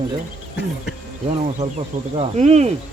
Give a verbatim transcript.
ಏನೋ ಸ್ವಲ್ಪ ಸುಟ್ಕ